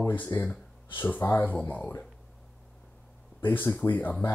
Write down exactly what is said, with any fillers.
always in survival mode. Basically a map